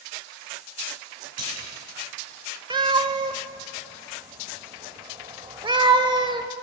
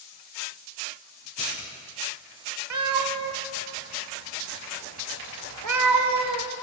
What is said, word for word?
(no speech)